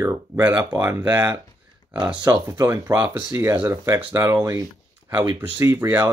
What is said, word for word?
you're read up on that. Uh, self-fulfilling prophecy as it affects not only how we perceive reality,